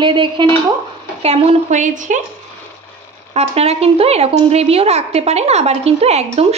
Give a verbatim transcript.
দেখে নেব কেমন হয়েছে। আপনারা কিন্তু এরকম গ্রেভিও রাখতে পারেন, আবার কিন্তু একদম